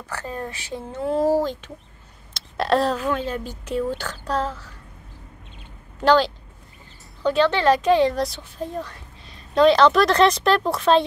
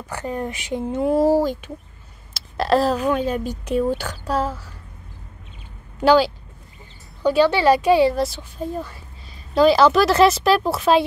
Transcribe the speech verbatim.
après euh, chez nous et tout. Avant, il habitait autre part. Non mais, regardez la caille, elle va sur Fire. Non mais, un peu de respect pour Fire.